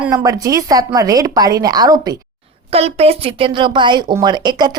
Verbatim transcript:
number G સાતમાં red પાડીને આરોપી કલ્પેશ જીતેન્દ્રભાઈ ઉંમર એકત્રીસ